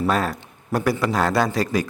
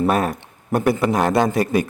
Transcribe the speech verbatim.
มากมันเป็นปัญหาด้านเทคนิค